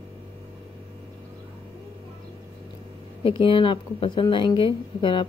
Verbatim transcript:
यकीनन आपको पसंद आएंगे। अगर आप